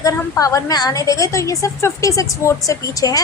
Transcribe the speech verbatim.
अगर हम पावर में आने देंगे तो ये सिर्फ छप्पन वोट से पीछे हैं।